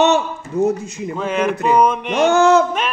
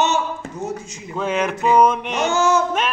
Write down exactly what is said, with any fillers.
dodici, ne mancano tre. No!